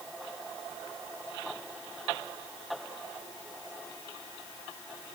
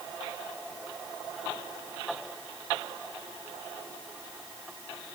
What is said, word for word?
(no speech)